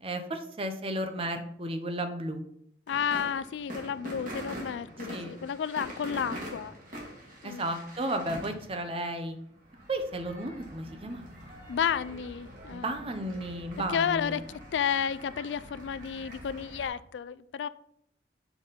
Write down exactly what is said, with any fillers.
Eh, forse Sailor Mercury, quella blu. Ah, sì, quella blu, Sailor Mercury, sì, Sì, quella con la- con l'acqua. esatto, vabbè, poi c'era lei. E poi Sailor Moon come si chiamava? Bunny. eh, Bunny, Perché aveva le Bunny. orecchiette, i capelli a forma di, di coniglietto, però